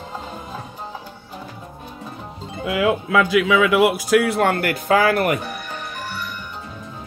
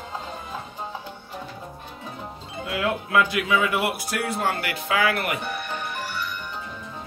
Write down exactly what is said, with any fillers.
Hey up, Magic Mirror Deluxe two's landed, finally.